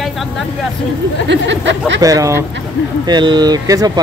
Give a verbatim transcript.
Pero el queso